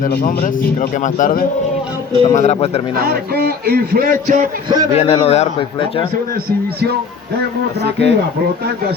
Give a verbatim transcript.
de los hombres, creo que más tarde. De esta manera pues terminamos. Viene lo de arco y flecha. Así que